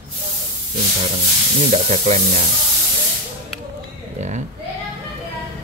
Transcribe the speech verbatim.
Ini bareng, ini enggak ada klemnya ya.